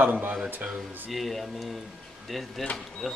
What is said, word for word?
Caught them by their toes. Yeah, I mean, this, this, this